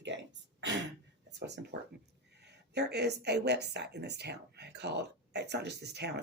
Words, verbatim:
games. That's what's important. There is a website in this town called, it's not just this town,